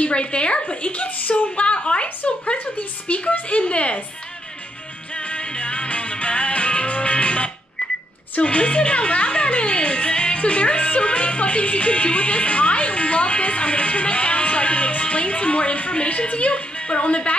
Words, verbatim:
right there, but it gets so loud. I'm so impressed with these speakers in this. So listen how loud that is. So there are so many fun things you can do with this. I love this. I'm gonna turn that down so I can explain some more information to you, but on the back